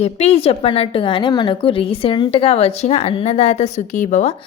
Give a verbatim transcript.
చెప్పి చెప్పనట్టుగానే మనకు రీసెంట్గా వచ్చిన అన్నదాత సుఖీభవ